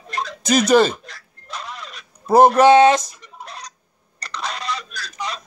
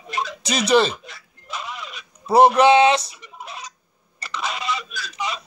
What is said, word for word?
T J. Progress.